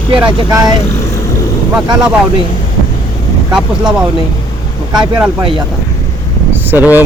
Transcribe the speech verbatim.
पेरायचे काय, मकाला भाव नाही, कापूसला भाव नाही, मग काय पेरायला पाहिजे आता? सर्व